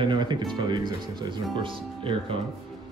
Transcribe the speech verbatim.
I know, I think it's probably the exact same size, and of course, Aircon.